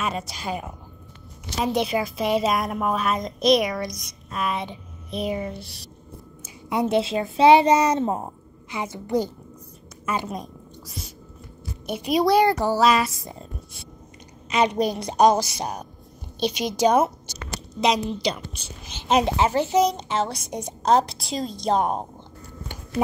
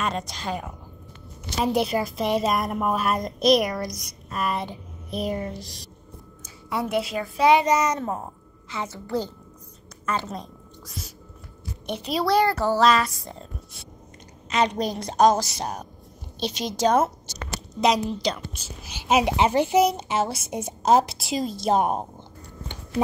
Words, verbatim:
add a tail. And if your favorite animal has ears, add ears. And if your favorite animal has wings, add wings. If you wear glasses, add wings also. If you don't, then don't. And everything else is up to y'all.